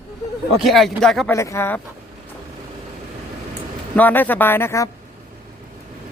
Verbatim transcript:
โอเคไอ้คุณยายเข้าไปเลยครับนอนได้สบายนะครับ